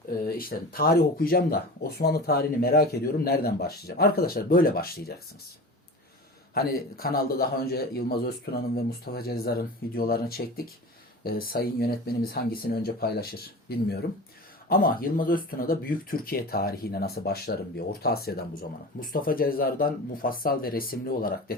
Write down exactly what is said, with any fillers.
e, işte tarih okuyacağım da Osmanlı tarihini merak ediyorum. Nereden başlayacağım? Arkadaşlar böyle başlayacaksınız. Hani kanalda daha önce Yılmaz Öztuna'nın ve Mustafa Cezar'ın videolarını çektik. E, sayın yönetmenimiz hangisini önce paylaşır bilmiyorum. Ama Yılmaz Öztuna'da Büyük Türkiye tarihine nasıl başlarım diyor. Orta Asya'dan bu zamana. Mustafa Cezar'dan mufassal ve resimli olarak